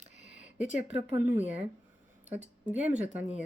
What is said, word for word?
Wiecie, proponuję, choć wiem, że to nie jest